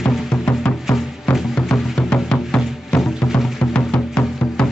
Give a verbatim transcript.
(no speech)